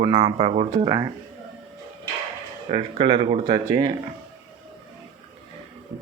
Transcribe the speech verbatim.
நான் இப்போ கொடுத்துக்கிறேன். ரெட் கலர் கொடுத்தாச்சு.